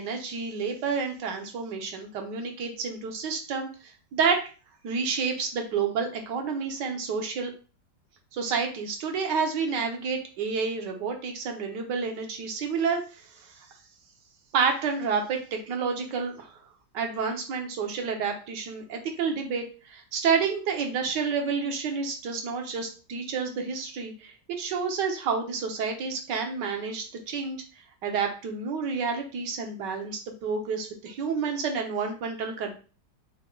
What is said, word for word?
energy, labor, and transformation communicates into system that reshapes the global economies and social societies. Today, as we navigate A I, robotics, and renewable energy, similar pattern, rapid technological advancement, social adaptation, ethical debate. Studying the Industrial Revolution is, does not just teach us the history, it shows us how the societies can manage the change, adapt to new realities, and balance the progress with the humans and environmental